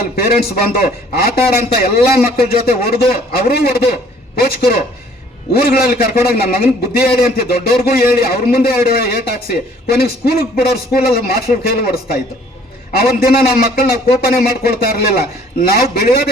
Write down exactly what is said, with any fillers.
Parents ಬಂದು ಆಟ ಆಡಂತ ಎಲ್ಲಾ ಮಕ್ಕಳ ಜೊತೆ ಹೊಡೆದು ಅವರು ಹೊಡೆದು ಪೋಷಕರು ಊರುಗಳಲ್ಲಿ ಕರ್ಕೊಂಡೋಗಿ ನನ್ನ ಮಗನಿಗೆ ಬುದ್ಧಿ ಹೇಳಿ ಅಂತ ದೊಡ್ಡವ್ರಿಗೂ ಹೇಳಿ ಅವ್ರ ಮುಂದೆ ಹೇಳಿ ಏಟ್ ಹಾಕ್ಸಿ ಕೊನೆಗೆ ಸ್ಕೂಲಿಗೆ ಬಿಡೋರು ಸ್ಕೂಲಲ್ಲಿ ಮಾಸ್ಟರ್ ಕೈಲಿ ಓಡಿಸ್ತಾ ಇತ್ತು. ಅವನ ದಿನ ನಮ್ಮ ಮಕ್ಕಳು ನಾವು ಕೋಪನೆ ಮಾಡ್ಕೊಳ್ತಾ ಇರಲಿಲ್ಲ. ನಾವು ಬೆಳೆಯೋದೇ